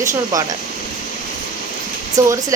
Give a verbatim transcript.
additional border. So ஒரு சில